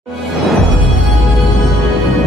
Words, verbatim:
(no speech)